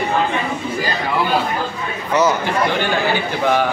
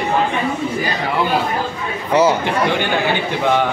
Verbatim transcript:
اه تختاري الاغاني بتبقى